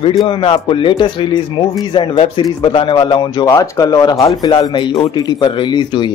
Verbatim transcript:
Video में मैं आपको latest release movies and web series बताने वाला हूं जो आजकल और हाल फिलहाल में ही ओटीटी पर रिलीज हुई।